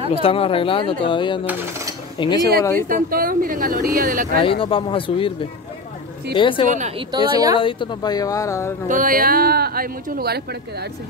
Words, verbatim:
Lo están arreglando todavía, no. En y ese voladito. Aquí están todos, miren, a la orilla de la calle. Ahí nos vamos a subir, ve. Sí, ese, y todo ese allá, voladito nos va a llevar a darnos. Todavía hay muchos lugares para quedarse.